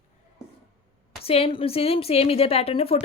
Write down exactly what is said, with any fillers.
same same same ఇదే pattern photo